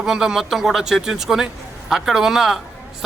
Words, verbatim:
బృందం మొత్తం కూడా చర్చించుకొని అక్కడ ఉన్న